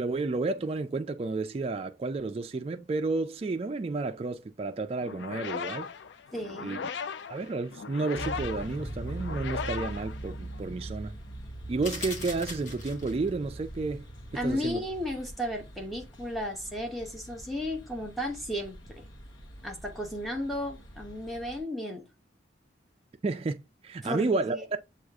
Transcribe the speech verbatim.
Lo voy, lo voy a tomar en cuenta cuando decida cuál de los dos irme, pero sí, me voy a animar a CrossFit para tratar algo nuevo igual. Sí. Y a ver, un nuevo círculo de amigos también no, no estaría mal por, por mi zona. ¿Y vos qué, qué haces en tu tiempo libre? No sé qué, qué A estás haciendo. mí me gusta ver películas, series, eso sí, como tal, siempre. Hasta cocinando, a mí me ven viendo. A mí igual, la Porque, verdad,